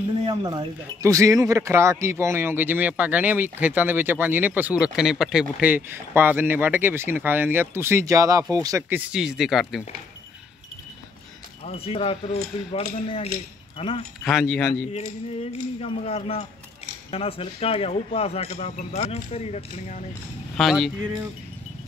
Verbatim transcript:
ਤੁਸੀਂ ਇਹਨੂੰ ਫਿਰ ਖੁਰਾਕ ਕੀ ਪਾਉਣੇ ਹੋਗੇ? ਜਿਵੇਂ ਆਪਾਂ ਕਹਿੰਦੇ ਆ ਵੀ ਖੇਤਾਂ ਦੇ ਵਿੱਚ ਆਪਾਂ ਜਿਹਨੇ ਪਸ਼ੂ ਰੱਖੇ ਨੇ ਪੱਠੇ ਪੁੱਠੇ ਪਾ ਦਿੰਨੇ, ਵੱਢ ਕੇ ਮਸ਼ੀਨ ਖਾ ਜਾਂਦੀ ਆ, ਤੁਸੀਂ ਜ਼ਿਆਦਾ ਫੋਕਸ ਕਿਸ ਚੀਜ਼ ਤੇ ਕਰਦੇ ਹੋ? ਅਸੀਂ ਰਾਤ ਰੋਟੀ ਵੱਢ ਦਿੰਦੇ ਆਂਗੇ ਹਨਾ। ਹਾਂਜੀ ਹਾਂਜੀ, ਇਹ ਵੀ ਨਹੀਂ ਕੰਮ ਕਰਨਾ ਨਾ, ਸਿਲਕਾ ਗਿਆ ਉਹ ਪਾ ਸਕਦਾ ਬੰਦਾ, ਇਹਨੂੰ ਘਰੀ ਰੱਖਣੀਆਂ ਨੇ। ਹਾਂਜੀ,